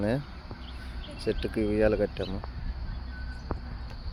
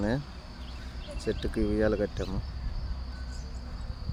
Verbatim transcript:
చెట్టుకి ఉయ్యాలు కట్టాము.